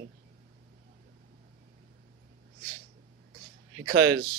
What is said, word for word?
Because